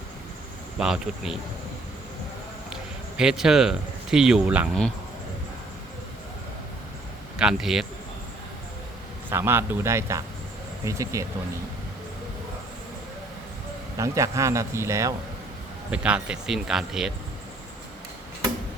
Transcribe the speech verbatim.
วาล์วชุดนี้เพชเชอร์ที่อยู่หลังการเทสสามารถดูได้จากเพชเชอร์เกจตัวนี้หลังจากห้านาทีแล้วเป็นการเสร็จสิ้นการเทส